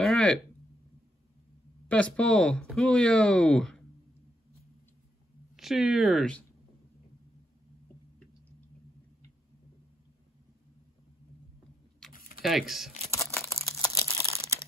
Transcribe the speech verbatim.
All right. Best pull, Julio. Cheers. Yikes.